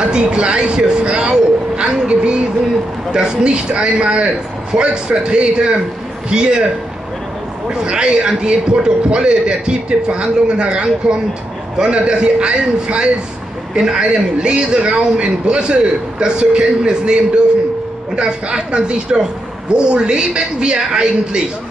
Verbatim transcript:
hat die gleiche Frau angewiesen, dass nicht einmal Volksvertreter hier frei an die Protokolle der T T I P-Verhandlungen herankommt, sondern dass sie allenfalls in einem Leseraum in Brüssel das zur Kenntnis nehmen dürfen. Und da fragt man sich doch, wo leben wir eigentlich?